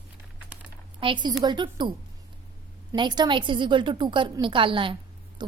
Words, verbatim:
x is equal to to. Next हम x is equal to to कर निकालना है, तो